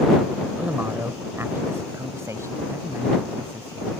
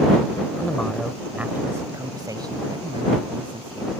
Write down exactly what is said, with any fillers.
On the motto, after this conversation, I recommend you